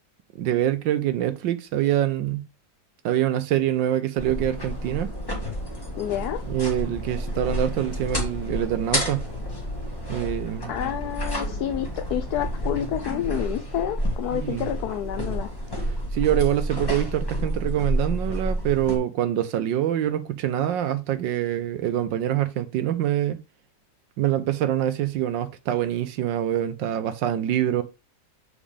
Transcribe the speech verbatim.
de ver, creo que en Netflix habían, había una serie nueva que salió que es argentina. ¿Ya? El que se está hablando harto se llama El, el Eternauta. Eh, Ah, sí, he visto, he visto hartas publicaciones en Instagram, como de gente recomendándola. sí, yo ahora igual hace poco he visto a harta gente recomendándola, pero cuando salió yo no escuché nada hasta que eh, compañeros argentinos me, me la empezaron a decir así como, no, es que está buenísima, weón, está basada en libros.